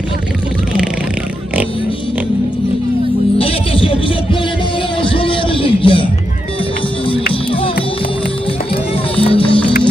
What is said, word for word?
Attention, vous êtes prêts les mains là, on se met la musique.